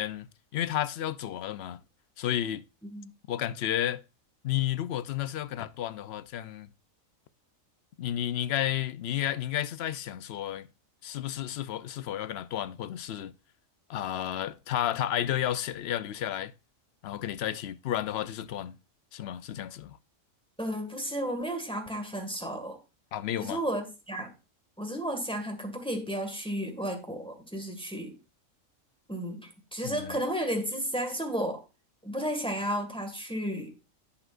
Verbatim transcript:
嗯，因为他是要走了的嘛，所以嗯我感觉你如果真的是要跟他断的话，这样你你你应该你应该你应该是在想说，是不是是否是否要跟他断，或者是啊、他他 either 要下要留下来，然后跟你在一起，不然的话就是断，是吗？是这样子吗？呃，不是，我没有想要跟他分手，啊，没有吗？只是我想，我只是我想，他可不可以不要去外国，就是去，嗯，其实可嗯能会有点自私啊，但是我我不太想要他去。